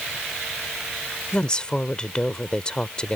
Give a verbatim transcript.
Thenceforward to Dover they talked together.